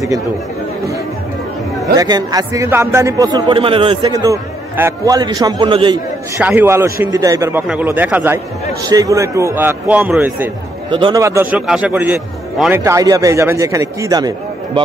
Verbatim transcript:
কিন্তু দেখেন আজকে কিন্তু আমদানি প্রচুর পরিমাণে রয়েছে, কিন্তু কোয়ালিটি সম্পন্ন যেই শাহিওয়াল ও সিন্ধি টাইপের বকনাগুলো দেখা যায় সেইগুলো একটু কম রয়েছে। তো ধন্যবাদ দর্শক, আশা করি যে অনেকটা আইডিয়া পেয়ে যাবেন যে এখানে কি দামে